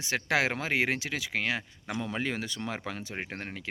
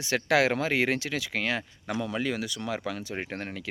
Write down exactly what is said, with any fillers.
Set ஆகிற மாதிரி இருந்துச்சுன்னு வச்சுக்கோங்க, நம்ம மல்லி வந்து சும்மா இருப்பாங்கன்னு சொல்லிட்டு வந்து நினைக்கிறேன்.